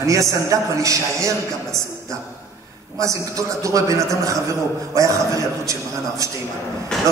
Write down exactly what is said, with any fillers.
אני אהיה סנדק ואני אשאר גם לסעודה. מה זה גדול הדור בבין אדם לחברו? הוא היה חבר ילדות של מרן הרב שטיינמן.